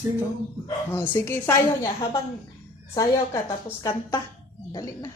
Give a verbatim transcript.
Ito. Oh, sige, sayaw niya. Habang sayaw ka, tapos kanta. Dali na.